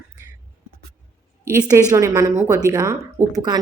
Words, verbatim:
ఈ స్టేజ్లోనే మనము కొద్దిగా ఉప్పు కానీ